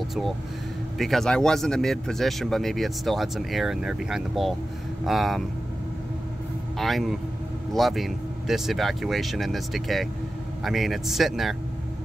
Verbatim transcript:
tool, because I was in the mid position, but maybe it still had some air in there behind the ball. Um, I'm loving this evacuation and this decay. I mean, it's sitting there.